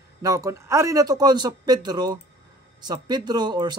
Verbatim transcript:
Now, kung ari na to kon sa Pedro, sa Pedro or sa